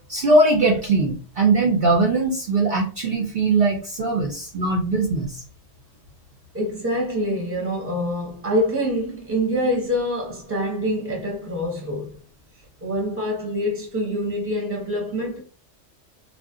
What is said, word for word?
slowly get clean, and then governance will actually feel like service, not business. Exactly, you know, uh, I think India is a standing at a crossroad. One path leads to unity and development,